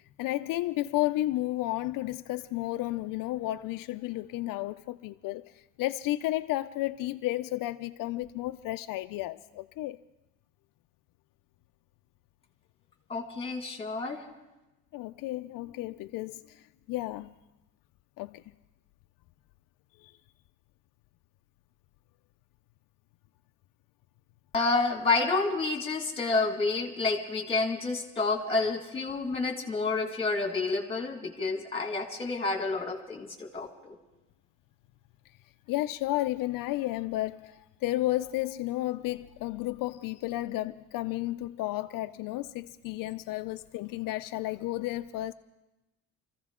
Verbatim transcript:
And I think before we move on to discuss more on you know what we should be looking out for people, let's reconnect after a tea break so that we come with more fresh ideas. Okay. Okay, sure. Okay, okay, because yeah, okay. Uh, why don't we just uh, wait? Like, we can just talk a few minutes more if you're available, because I actually had a lot of things to talk to. Yeah, sure, even I am, but there was this, you know, a big a group of people are gum- coming to talk at, you know, six p m. So I was thinking that shall I go there first?